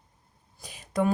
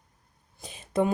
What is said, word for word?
Тому